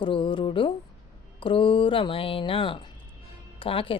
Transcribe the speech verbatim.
క్రూరుడు, క్రూరమైన. కాకి